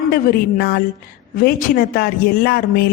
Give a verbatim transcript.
ஆண்டவரின் நாள் வேற்றினத்தார் எல்லார் மேல்